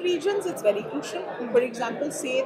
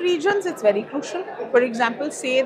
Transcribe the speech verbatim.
regions, it's very crucial. For example, say